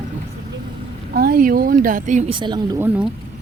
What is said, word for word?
Ah, yun. Dati yung isa lang doon, no?